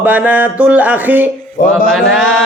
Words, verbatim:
Banatul akhi wa bana